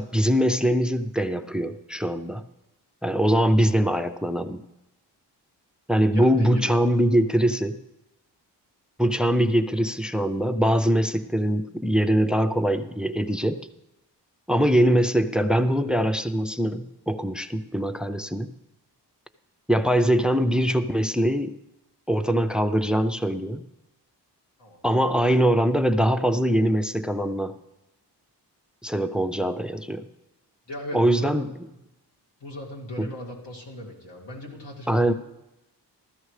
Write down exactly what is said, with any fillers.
bizim mesleğimizi de yapıyor şu anda. Yani o zaman biz de mi ayaklanalım? Yani Ya bu bu peki çağın bir getirisi. Bu çağın bir getirisi şu anda. Bazı mesleklerin yerini daha kolay edecek. Ama yeni meslekler. Ben bunun bir araştırmasını okumuştum, bir makalesini. Yapay zekanın birçok mesleği ortadan kaldıracağını söylüyor. Ama aynı oranda ve daha fazla yeni meslek alanına sebep olacağı da yazıyor. ya O evet bu yüzden zaten bu zaten döneme adaptasyon demek ya. Bence bu tartışma aynen,